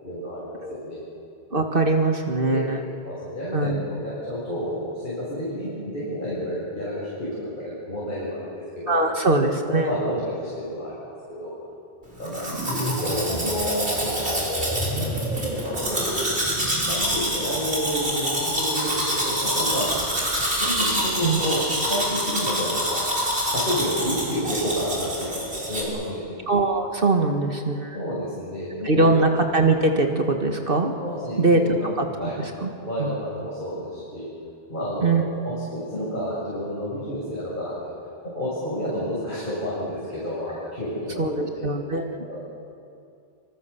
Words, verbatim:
いうのがあるんですよね。分かりますね。まあ、そのやはい。やもうやっちゃうと、生活できひんできないぐらいギャラが低いとかが問題ではあるんですけど、ああ、そうですそれはまあね。後話してではあるんですけど、ただ、その、その、なんていうか、その現実とかが、その社会的にも稼ぎをするっていう方向から始まるんですね、まずね。ああ、そうなんですね。そうですね。いろんな方見ててってことですか？まあ、そうですね、データとかっいろんな、はい、てことですか？うん。ワイドカットもそうですし、まあ、あの、うん。お勤めするか、自分のビジネスやるかって、やっぱお勤めやと難しいとこあるんですけど、あの、給料とかそうですよね。ただ